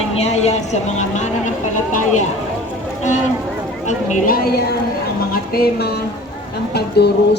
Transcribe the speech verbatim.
Anyaya sa mga mananampalataya na pagnilayan ang mga tema ng pagdurusa